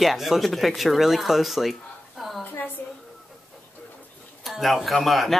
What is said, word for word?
Yes, look at the picture really closely. Can I see? Now, come on. Now